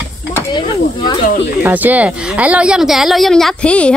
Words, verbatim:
à chứ ai lo dân trẻ lo dân nhát thì